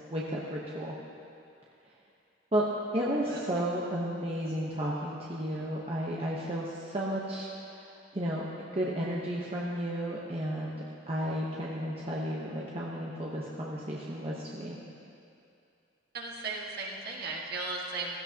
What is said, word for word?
wake up ritual. Well, it was so amazing talking to you. I I feel so much, you know, good energy from you, and I can't even tell you like how meaningful this conversation was to me. Gonna say the same thing. I feel the same